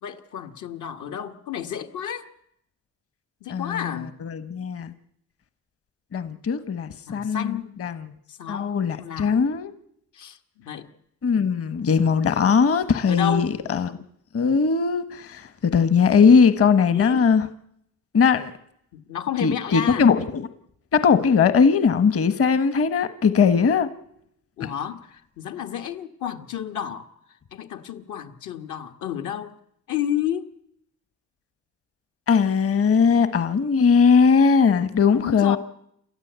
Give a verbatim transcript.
Vậy quảng trường đỏ ở đâu? Câu này dễ quá. Dễ quá à? À, rồi nha. Đằng trước là xanh, xanh. Đằng sau, sau là, là trắng. Vậy. Uhm, vậy màu đỏ thì uh, ừ, từ từ nha. Ý câu này nó nó nó không hề chị, mẹo chị nha. Có cái một nó có một cái gợi ý nào không chị, sao em thấy nó kỳ kỳ á. Ủa, rất là dễ. Quảng trường đỏ, em hãy tập trung. Quảng trường đỏ ở đâu? Ý. À, ở Nga đúng không?